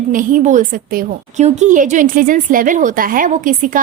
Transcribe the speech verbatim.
नहीं बोल सकते हो, क्योंकि ये जो इंटेलिजेंस लेवल होता है वो किसी का